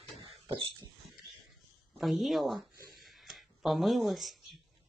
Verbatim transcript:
почти. Поела, помылась.